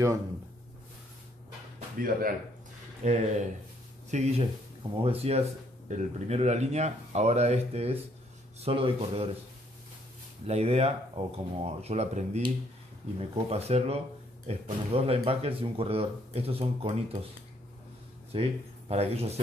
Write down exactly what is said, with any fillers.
Vida real. Eh, sí, Guille, como vos decías, el primero era línea, ahora este es solo de corredores. La idea, o como yo lo aprendí y me copa hacerlo, es poner dos linebackers y un corredor. Estos son conitos, ¿sí? Para que ellos